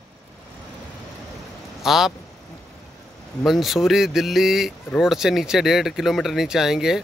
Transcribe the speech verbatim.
आप मंसूरी दिल्ली रोड से नीचे डेढ़ किलोमीटर नीचे आएंगे